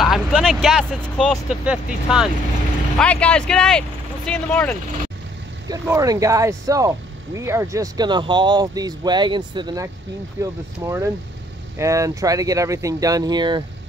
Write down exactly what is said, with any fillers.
I'm gonna guess it's close to fifty tons. All right, guys, good night. We'll see you in the morning. Good morning, guys. So we are just gonna haul these wagons to the next bean field this morning and try to get everything done here